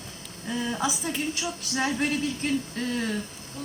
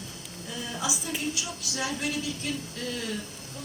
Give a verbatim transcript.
Ee, aslında gün çok güzel. Böyle bir gün e,